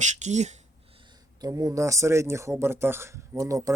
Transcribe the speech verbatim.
важкі, тому на середніх обертах воно